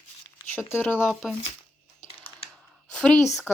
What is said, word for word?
чотири лапи. Фріска